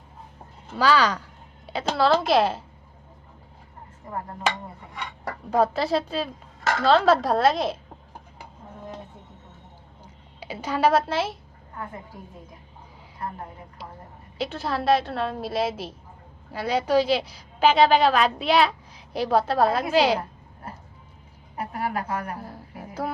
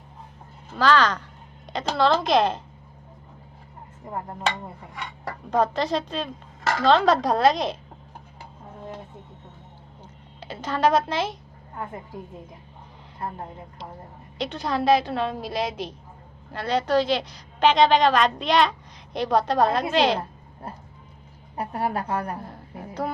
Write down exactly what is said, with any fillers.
মা এত নরম কে? ভাতটা নরম হয়ে যায়। ভাতটার সাথে নরম ভাত ভালো লাগে? ঠান্ডা ভাত নাই? আছে ফ্রিজে, এটা ঠান্ডা, এটা খাওয়া যাবে না। একটু ঠান্ডা একটু নরম মিলাই দিই, নাহলে এত ওই যে প্যাকা প্যাকা ভাত দিয়া এই ভাতটা ভালো লাগবে? এত ঠান্ডা খাওয়া যাবে না।